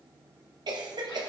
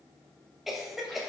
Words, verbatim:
(no speech)